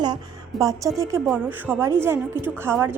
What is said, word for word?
বাচ্চা থেকে বড় সবারই যেন কিছু খাওয়ার